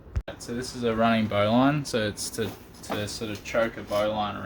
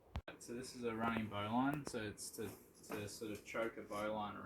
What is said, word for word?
So this is a running bowline, so it's to, to sort of choke a bowline